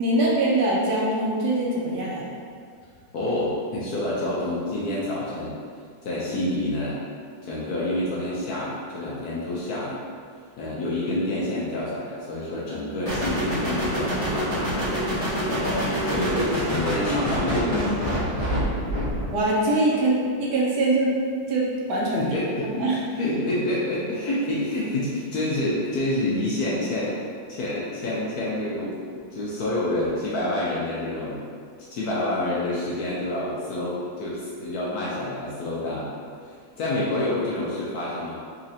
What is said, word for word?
你那边的交通最近怎么样啊？哦，说到交通，今天早晨在悉尼呢，整个因为昨天下雨，这两天都下雨，呃，有一根电线掉下来，所以说整个悉尼的通都断了。然后就是昨天上班那个，哇，就一根一根线就就完全没有用啊！真是真是一线牵牵牵牵这个，就所有的几百万人的这种几百万人的时间都要 slow，就是要慢下来 slow down。在美国有这种事发生吗？